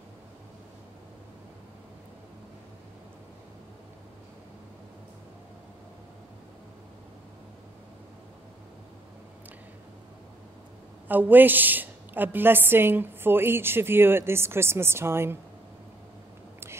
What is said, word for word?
A wish, a blessing for each of you at this Christmas time.